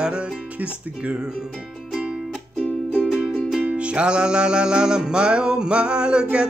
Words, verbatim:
Gotta kiss the girl. Sha la la la la la, my oh my, look at